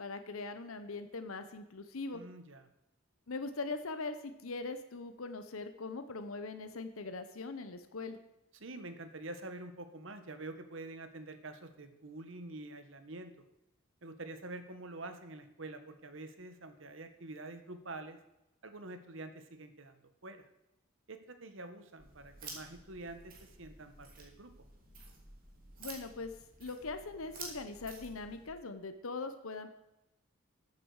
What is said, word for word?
para crear un ambiente más inclusivo. Mm, ya. Me gustaría saber si quieres tú conocer cómo promueven esa integración en la escuela. Sí, me encantaría saber un poco más. Ya veo que pueden atender casos de bullying y aislamiento. Me gustaría saber cómo lo hacen en la escuela, porque a veces, aunque hay actividades grupales, algunos estudiantes siguen quedando fuera. ¿Qué estrategia usan para que más estudiantes se sientan parte del grupo? Bueno, pues lo que hacen es organizar dinámicas donde todos puedan